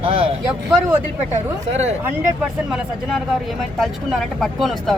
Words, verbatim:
ఎవ్వరు వదిలిపెట్టారు. Hundred percent మన సజ్జనార్ గారు ఏమైనా తలుచుకున్నారంటే పట్టుకొని వస్తారు.